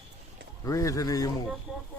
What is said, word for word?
Вижени йому.